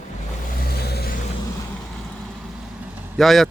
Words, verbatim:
Ya ya